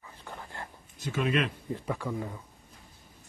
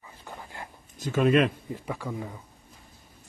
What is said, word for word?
He's gone again. Is he gone again? It's back on now.